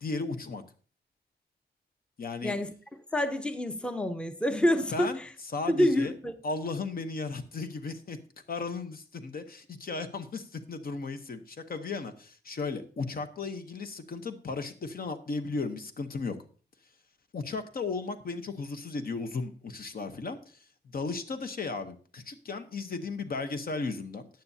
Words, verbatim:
diğeri uçmak. Yani, yani sen sadece insan olmayı seviyorsun. Ben sadece Allah'ın beni yarattığı gibi karanın üstünde, iki ayağımın üstünde durmayı seviyorum. Şaka bir yana. Şöyle, uçakla ilgili sıkıntı, paraşütle falan atlayabiliyorum. Bir sıkıntım yok. Uçakta olmak beni çok huzursuz ediyor, uzun uçuşlar falan. Dalışta da şey abi, küçükken izlediğim bir belgesel yüzünden.